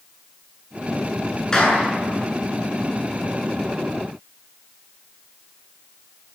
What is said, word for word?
(no speech)